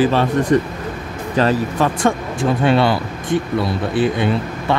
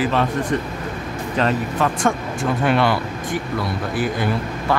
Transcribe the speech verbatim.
一八四四嘉义发车，请参考基隆的 A N 八。